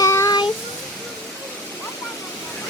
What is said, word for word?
Guys.